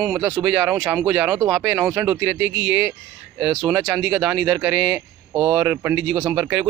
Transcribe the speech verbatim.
हूँ, मतलब सुबह जा रहा हूँ, शाम को जा रहा हूँ, तो वहाँ पे अनाउंसमेंट होती रहती है कि ये सोना चांदी का दान इधर करें और पंडित जी को संपर्क करें।